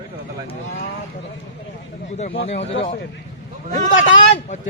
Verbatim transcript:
মনে হচ্ছে